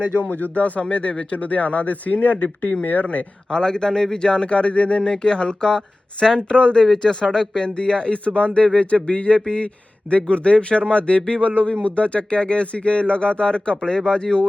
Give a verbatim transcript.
ਜੋ ਮੌਜੂਦਾ ਸਮੇਂ ਦੇ ਵਿੱਚ ਲੁਧਿਆਣਾ ਦੇ ਸੀਨੀਅਰ ਡਿਪਟੀ ਮੇਅਰ ਨੇ। ਹਾਲਾਂਕਿ ਤੁਹਾਨੂੰ ਇਹ ਵੀ ਜਾਣਕਾਰੀ ਦੇ ਦਿੰਦੇ ਕਿ ਹਲਕਾ ਸੈਂਟਰਲ ਦੇ ਵਿੱਚ ਸੜਕ ਪੈਂਦੀ ਆ। ਇਸ ਸੰਬੰਧ ਦੇ ਵਿੱਚ ਬੀਜੇਪੀ ਦੇ ਗੁਰਦੇਵ ਸ਼ਰਮਾ ਦੇਬੀ ਵੱਲੋਂ ਵੀ ਮੁੱਦਾ ਚੱਕਿਆ ਗਿਆ ਸੀ ਕਿ ਲਗਾਤਾਰ ਘਪਲੇਬਾਜ਼ੀ ਹੋ